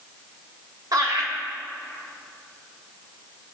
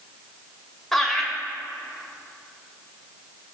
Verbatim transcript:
(no speech)